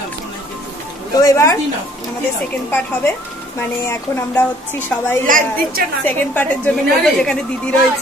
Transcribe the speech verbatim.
তো এবার আমাদের সেকেন্ড পার্ট হবে, মানে এখন আমরা হচ্ছি সবাই সেকেন্ড পার্টের জন্য, যেখানে দিদি রয়েছে।